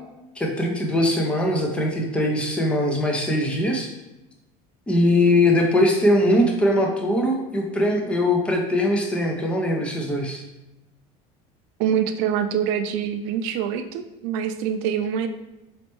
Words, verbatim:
que é trinta e duas semanas a trinta e três semanas mais seis dias. E depois tem o muito prematuro e o, pré, e o pré-termo extremo, que eu não lembro esses dois. O muito prematuro é de vinte e oito, mais trinta e um é